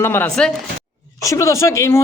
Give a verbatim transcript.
Number আছে। সুপ্রিয় দর্শক, এই